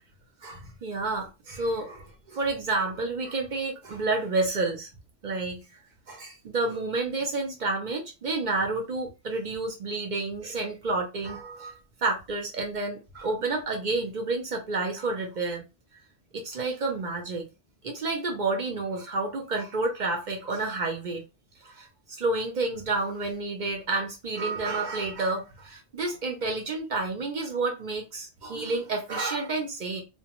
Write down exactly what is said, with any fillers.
Yeah, so for example, we can take blood vessels. Like the moment they sense damage, they narrow to reduce bleeding, send clotting factors, and then open up again to bring supplies for repair. It's like a magic. It's like the body knows how to control traffic on a highway, slowing things down when needed and speeding them up later. This intelligent timing is what makes healing efficient and safe.